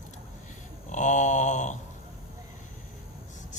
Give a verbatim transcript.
어,